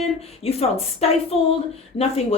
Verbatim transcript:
You felt stifled. Nothing was